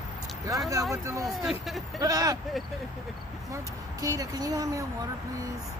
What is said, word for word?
I got with the little stick. Marquita, can you have me a water, please?